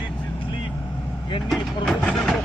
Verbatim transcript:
तिथली यांनी प्रदूषण